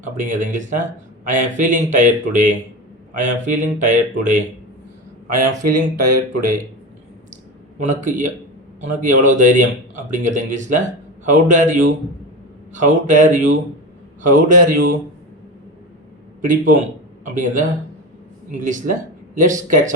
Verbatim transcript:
அப்படிங்கிறது இங்கிலீஷில் ஐ ஆம் ஃபீலிங் டயர்ட் டுடே. ஐ ஆம் ஃபீலிங் டயர்ட் டுடே. ஐ ஆம் ஃபீலிங் டயர்ட் டுடே. உனக்கு எ உனக்கு எவ்வளோ தைரியம் அப்படிங்கிறது இங்கிலீஷில் how dare you. How dare you. How dare you. பிடிப்போம் அப்படிங்கிறத இங்கிலீஷில் லெட்ஸ் கேட்ச்